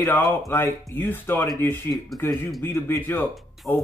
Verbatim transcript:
Dog, like, you started this shit because you beat a bitch up over